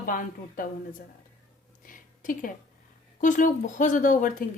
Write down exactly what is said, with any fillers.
बांध टूटता हुआ नजर आ रहा है। ठीक है, कुछ लोग बहुत ज़्यादा ओवर थिंकिंग